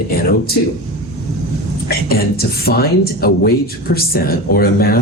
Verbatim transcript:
N O two. And to find a weight percent or a mass